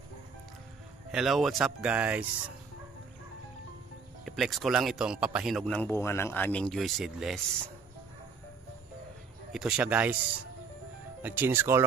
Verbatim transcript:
Hello, what's up guys? I-flex ko lang itong papahinog ng bunga ng aming Joy Seedless. Ito siya guys. Nag-change color